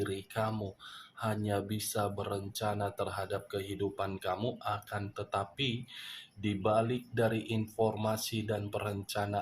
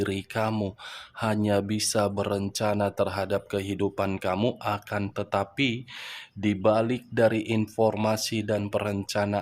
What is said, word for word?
diri kamu hanya bisa berencana terhadap kehidupan kamu, akan tetapi di balik dari informasi dan perencanaan